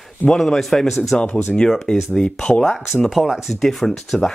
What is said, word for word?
One of the most famous examples in Europe is the poleaxe, and the poleaxe is different to the